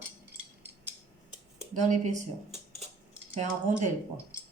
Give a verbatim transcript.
dans l'épaisseur. C'est un rondelle, quoi.